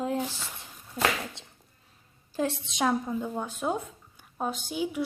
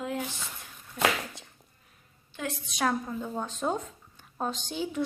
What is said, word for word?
To jest, to jest szampon do włosów Ossie.